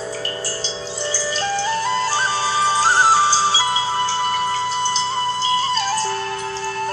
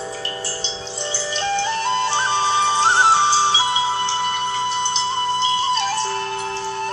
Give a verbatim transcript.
(no speech)